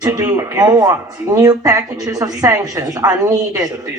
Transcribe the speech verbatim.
to do more. New packages of sanctions are needed